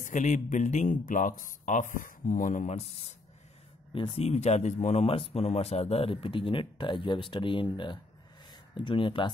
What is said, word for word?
Basically building blocks of monomers. We'll see which are these monomers. Monomers are the repeating unit, as you have studied in uh, junior class.